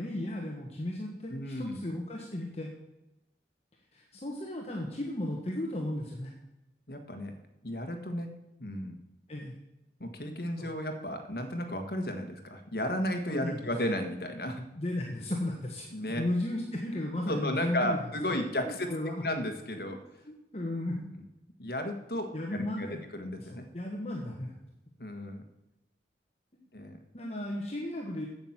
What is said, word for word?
いやでも決めちゃって一つ動かしてみて、うん、そうすれば多分気分も乗ってくると思うんですよね。やっぱねやるとね、うん、ええ、もう経験上やっぱなんとなくわかるじゃないですか。やらないとやる気が出ないみたいな。出ないです。そうなんですよ。ね。矛盾してるけどまだそうそう、なんかすごい逆説的なんですけど、うん、やるとやる気が出てくるんですよね。やるまでだね。うん。ええ、だから心理学で